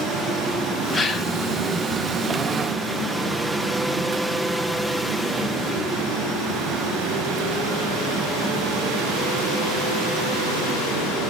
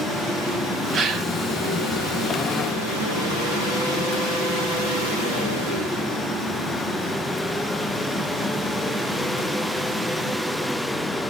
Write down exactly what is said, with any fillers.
(no speech)